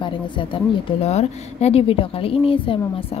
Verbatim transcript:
paring kesehatan ya dulur. Nah di video kali ini saya memasak